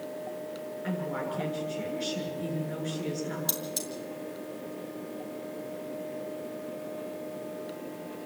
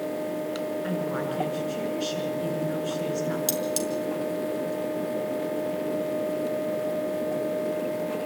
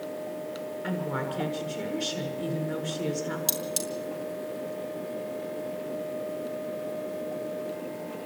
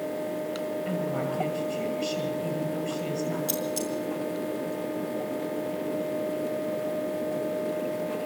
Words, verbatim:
And why can't you change her, even though she is not?